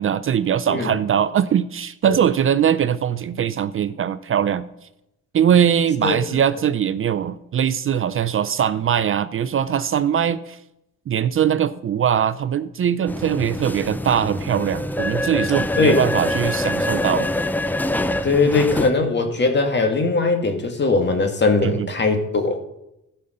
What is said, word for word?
那这里比较少看到，嗯、但是我觉得那边的风景非常非常的漂亮。因为马来西亚这里也没有类似，好像说山脉啊，比如说它山脉连着那个湖啊，他们这一个特别特别的大和漂亮，我们这里是没有办法去享受到的。啊，对对对，可能我觉得还有另外一点就是我们的森林太多。